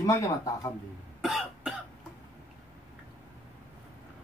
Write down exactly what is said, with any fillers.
심하게만 딱 하면 돼요.